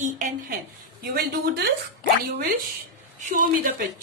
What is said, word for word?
E N hen. You will do this and you will sh show me the picture.